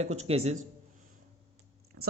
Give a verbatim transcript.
कुछ केसेस